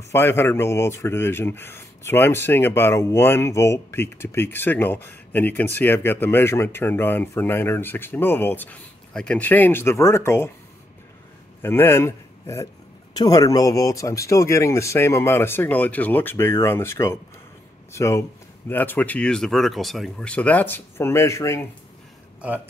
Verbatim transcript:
five hundred millivolts for division. So I'm seeing about a one volt peak-to-peak signal, and you can see I've got the measurement turned on for nine hundred sixty millivolts. I can change the vertical, and then at two hundred millivolts, I'm still getting the same amount of signal. It just looks bigger on the scope. So that's what you use the vertical setting for. So that's for measuring uh,